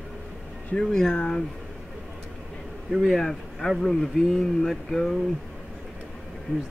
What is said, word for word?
Here we have here we have Avril Lavigne, Let Go. Here's